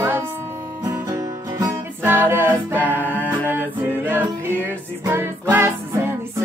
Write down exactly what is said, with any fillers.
It's not as bad as it appears. He wears glasses and he